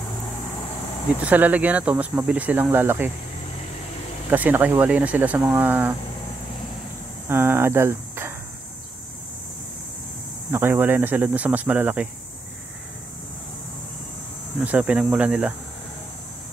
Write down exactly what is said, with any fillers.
Dito sa lalagyan na to, mas mabilis silang lalaki kasi nakahiwalay na sila sa mga uh, adult. Nakahiwalay na sila dun sa mas malalaki, dun sa pinagmulan nila.